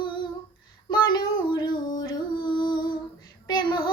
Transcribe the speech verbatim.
মনুরুরু প্রেম